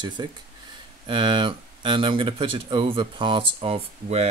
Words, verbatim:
too thick. Uh, and I'm going to put it over parts of where